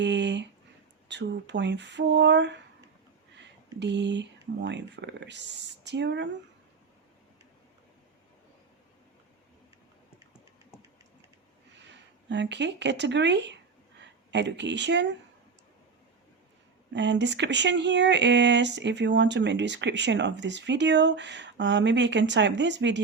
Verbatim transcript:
two point four, de Moivre's theorem. Okay, category, education. And description here is, if you want to make a description of this video, uh, maybe you can type this video